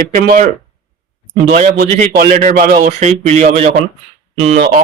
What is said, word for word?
September দু হাজার পঁচিশে কল লেটার পাবে, অবশ্যই প্রিলি হবে যখন